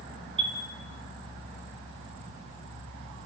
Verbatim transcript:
(no speech)